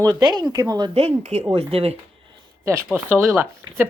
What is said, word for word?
Молоденькі, молоденькі. Ось, диви, теж посолила. Це